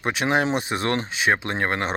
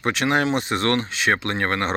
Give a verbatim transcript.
Починаємо сезон щеплення винограду.